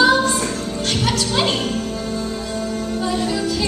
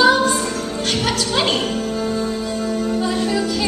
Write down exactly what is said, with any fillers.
I got twenty.